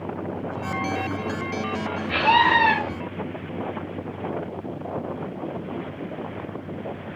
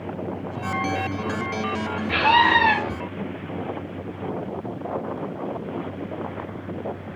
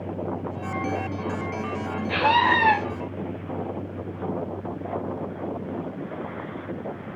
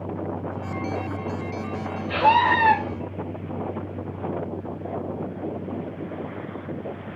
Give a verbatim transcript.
(no speech)